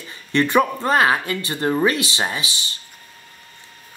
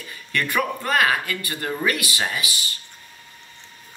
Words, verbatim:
You drop that into the recess